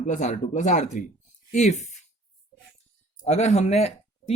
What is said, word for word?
Plus are two plus are three. If अगर हमने